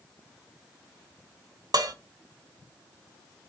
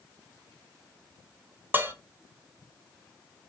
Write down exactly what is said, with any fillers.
(no speech)